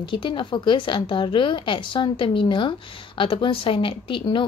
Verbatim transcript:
Kita nak fokus antara axon terminal ataupun synaptic node